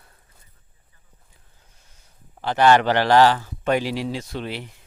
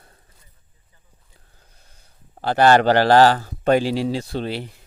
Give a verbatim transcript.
आता हरभऱ्याला पहिली निंदणी सुरू आहे.